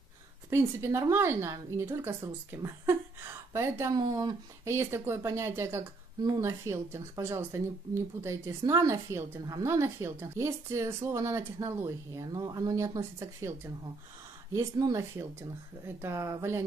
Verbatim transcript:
в принципе, нормально, и не только с русским. Поэтому есть такое понятие, как нунофелтинг. Пожалуйста, не, не путайте с нанофелтингом. Нанофелтинг. Есть слово нанотехнология, но оно не относится к фелтингу. Есть нунофелтинг. Это валяние